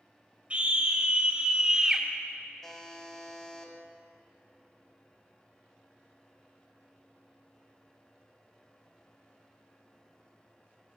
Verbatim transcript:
(no speech)